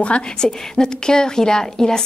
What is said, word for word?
Hein, c'est notre cœur, il a, il a